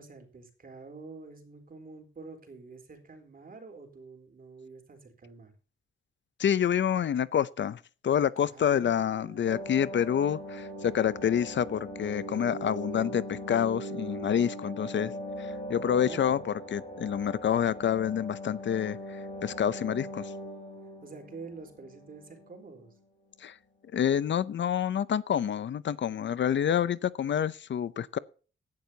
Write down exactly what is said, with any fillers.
O sea, ¿el pescado es muy común por lo que vives cerca al mar o tú no vives tan cerca al mar? Sí, yo vivo en la costa. Toda la costa de la, de aquí de Perú se caracteriza porque come abundante pescados y marisco. Entonces, yo aprovecho porque en los mercados de acá venden bastante pescados y mariscos. O sea que los precios deben ser cómodos. Eh, no, no, no tan cómodo, no tan cómodo. En realidad, ahorita comer su pescado